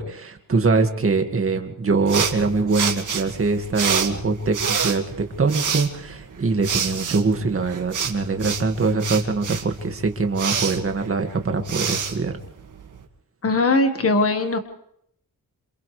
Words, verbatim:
Tú sabes que eh, yo era muy bueno en la clase esta de dibujo técnico y arquitectónico y le tenía mucho gusto y la verdad me alegra tanto haber sacado esta nota porque sé que me voy a poder ganar la beca para poder estudiar. Ay, qué bueno.